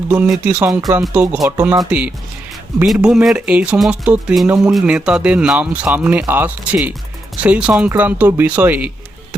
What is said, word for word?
দুর্নীতি সংক্রান্ত ঘটনাতে বীরভূমের এই সমস্ত তৃণমূল নেতাদের নাম সামনে আসছে সেই সংক্রান্ত বিষয়ে